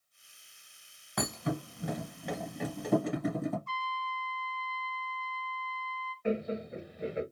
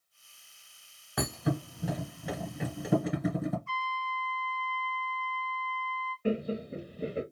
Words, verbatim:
(no speech)